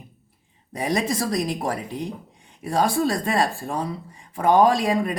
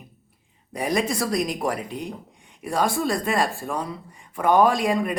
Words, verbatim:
The L H S of the inequality is also less than epsilon for all n greater